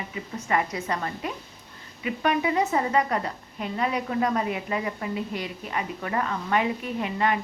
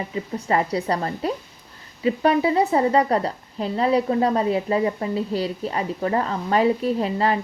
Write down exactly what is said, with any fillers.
trip start చేసామంటే, trip అంటేనే సరదా కదా, హెన్నా లేకుండా మరి ఎట్లా చెప్పండి హెయిర్కి, అది కూడా అమ్మాయిలకి హెన్నా